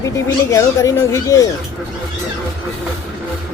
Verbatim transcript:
TV ની ઘેરો કરી નાખી છે.